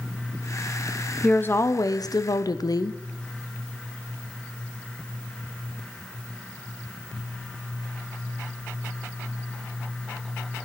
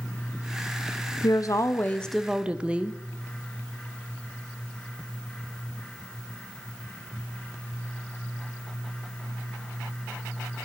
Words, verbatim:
Yours always devotedly,